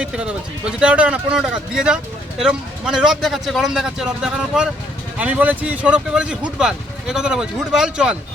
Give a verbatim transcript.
মিথ্যে কথা বলছি বলছি তেরো টাকা না পনেরো টাকা দিয়ে যা, এরকম মানে রদ দেখাচ্ছে, গরম দেখাচ্ছে। রদ দেখানোর পর আমি বলেছি সৌরভকে বলেছি হুটবাল, এই কথাটা বলছি হুটবাল চল।